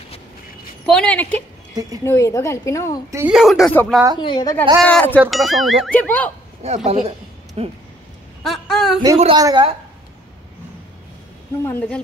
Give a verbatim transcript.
Phone వెనక్కి. నువ్వు ఏదో కలిపినావు. తీయ ఉంటుంది స్వప్న. నువ్వు ఏదో కలిపి చెప్పు. నేను కూడా రానగా. నువ్వు మందు కలిపి